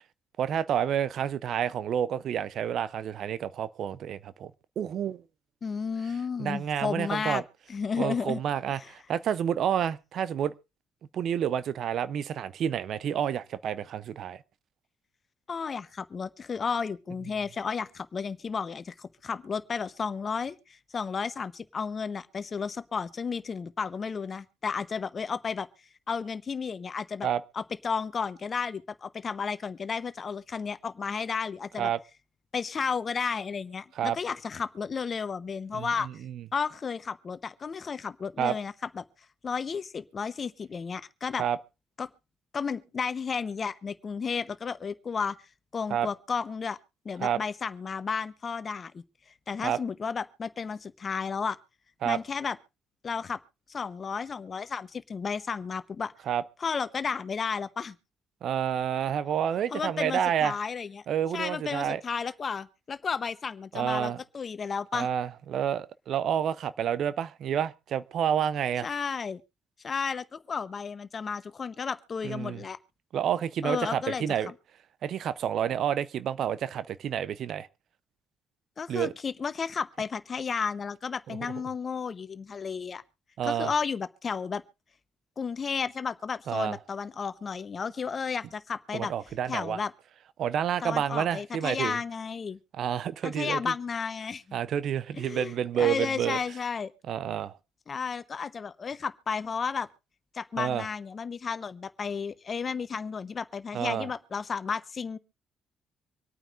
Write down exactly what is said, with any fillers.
เพราะถ้าต่อให้มันเป็นครั้งสุดท้ายของโลกก็คืออยากใช้เวลาครั้งสุดท้ายนี้กับครอบครัวของตัวเองครับผมโอ้โหอืมนางงาคมมาก มวะเนี่ยคำตอบโอ้คมมากอะแล้วถ้าสมมติอ้ออะถ้าสมมติพรุ่งนี้เหลือวันสุดท้ายแล้วมีสถานที่ไหนไหมที่อ้ออยากจะไปเป็นครั้งสุดท้ายอ้ออยากขับรถคืออ้ออยู่กรุงเทพใช่อ้ออยากขับรถอย่างที่บอกอยากจะขับขับรถไปแบบสองร้อยสองร้อยสามสิบเอาเงินอะไปซื้อรถสปอร์ตซึ่งมีถึงหรือเปล่าก็ไม่รู้นะแต่อาจจะแบบเว้ยเอาไปแบบเอาเงินที่มีอย่างเงี้ยอาจจะแบบเอาครับไปจองก่อนก็ได้หรือแบบเอาไปทำอะไรก่อนก็ได้เพื่อจะเอารถคันเนี้ยออกมาให้ได้หรืออาจจะแบบครับไปเช่าก็ได้อะไรเงี้ยแล้วก็อยากครับจะขับรถเร็วๆอ่ะเบนเพอืมราะว่าอืมอืมอ้อเคยขับรถอะก็ไม่เคยขับรถเลยนะครับขับแบบร้อยยี่สิบร้อยสี่สิบอย่างเงี้ยก็แบบครับก็ก็มันได้แค่นี้อะในกรุงเทพแล้วก็แบบเอ้ยกลัว โกงครับตัวกล้องด้วยเดี๋ยวแบบครับใบสั่งมาบ้านพ่อด่าอีกแต่คถ้ารับสมมติว่าแบบมันเป็นวันสุดท้ายแล้วอ่ะครับมันแค่แบบเราขับสองร้อยสองร้อยสามสิบถึงใบสั่งมาปุ๊บอะครับพ่อเราก็ด่าไม่ได้แล้วป่ะอ่าเพราะว่าเฮ้ยเพราะมันเป็นจะทำไงได้อะวันสุดท้ายอะไรเงี้ยเออพรุ่งใช่มันเป็นวันนี้วันสุดท้ายสุดท้ายแล้วกว่าแล้วกว่าใบสั่งมันอ่จะมาเราก็ตุายไปแล้วอ่าป่ะแล้วแล้วอ้อก็ขับไปแล้วด้วยปะงี้ปะจะพ่อว่าไงอ่ะใช่ใช่แล้วก็กว่าใบมันจะมาทุกคนก็แบบตุยอืมกันหมดแล้วแล้วอ้อเคยคิดไหมว่าจะเออเอาก็ขับจากที่ไหนเลยจะขับ ไอ้ที่ขับสองร้อยเนี่ยอ้อได้คิดบ้างเปล่าว่าจะขับจากที่ไหนไปที่ไหนก็หรือคือคิดว่าแค่ขับไปพัทยานะแล้วก็แบบไปโอ้โหนั่งโง่ๆอยู่ริมทะเลอ่ะเอก็คืออ้อออยู่แบบแถวแบบกรุงเทพใช่ป่ะก็แบบโซนแบบอ่าตะวันออกหน่อยอย่างเงี้ยก็คิดว่าเอออยากจะขับไปแบบตะวันออกคือด้านไหนวะแถวแบบอ๋อด้านลาดกตะวันออกไประบังวะนะพัทยาที่หมายถึงไงอ่าโทษพัททีโทษทียาบางนาไง อ่าโทษทีโทษทีเป็นเป็นเบอใช่ร์เป็นเบอร์ใช่ใช่ใช่อ่าอ่าใช่แล้วก็อาจจะแบบเอ้ยขับไปเพราะว่าแบบจากบางนาอ่าเงี้ยมันมีถนนแบบไปเอ้ยมันมีทางด่วนที่แบบไปพัทอ่ายาที่แบบเราสามารถซิ่ง